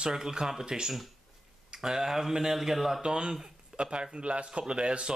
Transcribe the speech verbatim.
circle competition. Uh, I haven't been able to get a lot done apart from the last couple of days, so